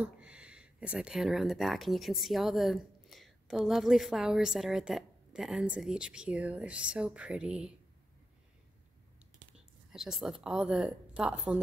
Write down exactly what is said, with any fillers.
as I pan around the back, and you can see all the, the lovely flowers that are at the, the ends of each pew. They're so pretty. I just love all the thoughtfulness